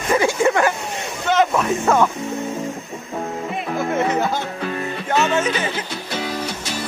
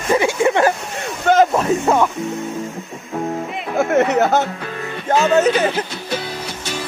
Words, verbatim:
देखिए मैं मैं भाई साहब, अरे यार क्या भाई